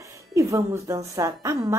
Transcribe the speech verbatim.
e vamos dançar a